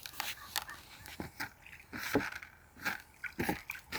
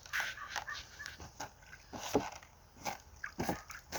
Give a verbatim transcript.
(no speech)